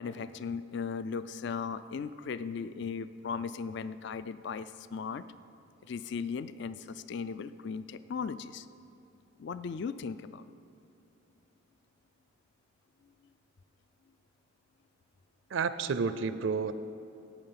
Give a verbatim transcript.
Manufacturing uh, looks uh, incredibly uh, promising when guided by smart, resilient, and sustainable green technologies. What do you think about? Absolutely, bro.